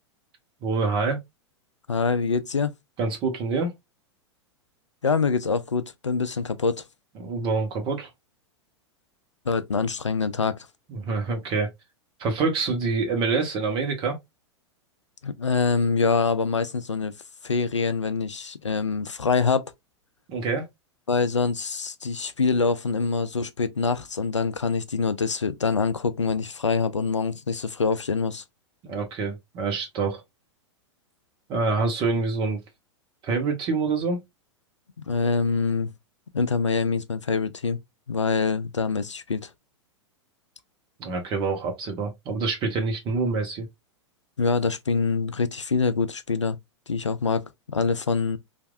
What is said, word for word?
Ruhe, hi. Hi, wie geht's dir? Ganz gut und dir? Ja, mir geht's auch gut. Bin ein bisschen kaputt. Warum kaputt? Heute einen anstrengenden Tag. Okay. Verfolgst du die M L S in Amerika? Ähm, ja, aber meistens so eine Ferien, wenn ich ähm, frei hab, Okay. weil sonst die Spiele laufen immer so spät nachts und dann kann ich die nur das dann angucken, wenn ich frei hab und morgens nicht so früh aufstehen muss. Ja, okay. Ja, steht doch. Äh, hast du irgendwie so ein Favorite-Team oder so? Ähm, Inter Miami ist mein Favorite Team, weil da Messi spielt. Ja, okay, war auch absehbar. Aber das spielt ja nicht nur Messi. Ja, da spielen richtig viele gute Spieler, die ich auch mag. Alle von